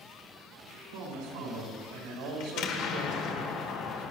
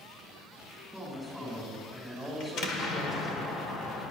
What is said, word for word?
Thomas followed, and then all the circumstances